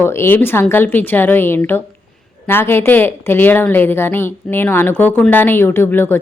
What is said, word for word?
ఏం సంకల్పించారో ఏంటో నాకైతే తెలియడం లేదు, కానీ నేను అనుకోకుండానే యూట్యూబ్లోకి